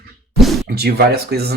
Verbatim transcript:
de várias coisas